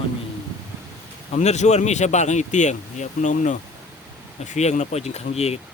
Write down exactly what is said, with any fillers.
Hôm nay số anh mi sẽ bạc ang itiang, ya pnom no, siang na po jing khang ye